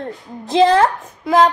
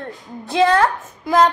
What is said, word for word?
Dia